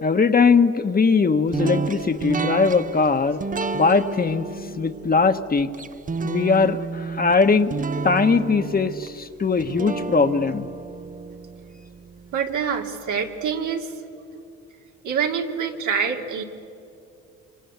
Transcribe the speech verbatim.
Every time we use electricity, drive a car, buy things with plastic, we are adding tiny pieces to a huge problem. But the sad thing is, even if we tried it,